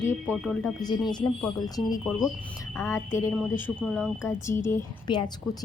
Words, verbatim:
দিয়ে পটলটা ভেজে নিয়েছিলাম, পটল চিংড়ি করব। আর তেলের মধ্যে শুকনো লঙ্কা, জিরে, পেঁয়াজ কুচি